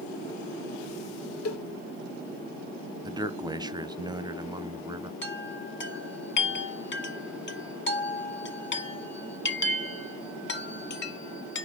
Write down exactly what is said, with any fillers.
The dirt glacier is noted among the river.